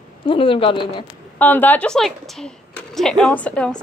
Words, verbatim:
None of them got it in there. Um, that just like, t t almost, almost